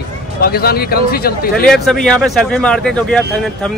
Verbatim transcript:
पाकिस्तान की करेंसी चलती है। चलिए अब सभी यहाँ पे सेल्फी मारते हैं, जो कि आप